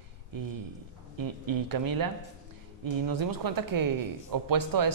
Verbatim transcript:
y, y, y Camila, y nos dimos cuenta que opuesto a eso,